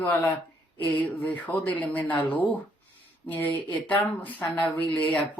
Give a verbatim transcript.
выходили мы на луг, и там становили